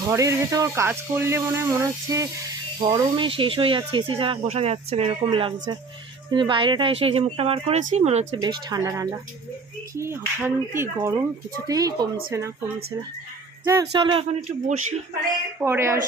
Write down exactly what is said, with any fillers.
ঘরের ভেতর কাজ করলে মনে মনে হচ্ছে গরমে শেষ হয়ে যাচ্ছে, এসি ছাড়া বসা যাচ্ছে না, এরকম লাগছে। কিন্তু বাইরেটা এসে যে মুখটা বার করেছি মনে হচ্ছে বেশ ঠান্ডা ঠান্ডা। কি অশান্তি, গরম কিছুতেই কমছে না কমছে না। যাই হোক চলো এখন একটু বসি, পরে আস